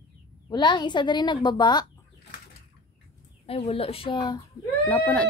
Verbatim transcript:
Wala ang isa na rin nagbaba. Ay, wala siya. Napa na